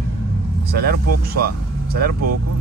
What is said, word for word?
Acelera um pouco só. Acelera um pouco.